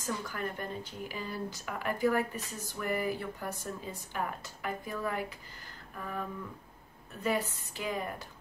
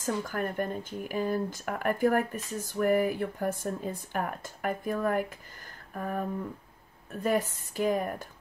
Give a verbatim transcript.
some kind of energy, and uh, I feel like this is where your person is at. I feel like um, they're scared.